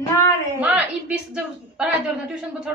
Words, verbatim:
ना रे माँ ई बीस जब पढ़ाई दे ट्यूशन पर